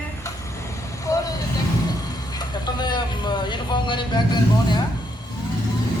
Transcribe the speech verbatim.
ఎట్లా యూనిఫామ్ కానీ బ్యాగ్ కానీ బాగున్నాయా?